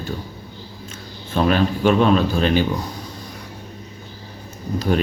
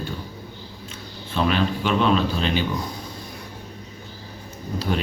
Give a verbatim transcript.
তো আমরা কী করবো, আমরা ধরে নিব, ধরে